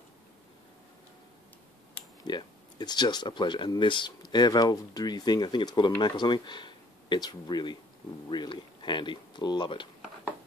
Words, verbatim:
Yeah, it's just a pleasure. And this air valve duty thing, I think it's called a Mac or something, it's really, really handy. Love it.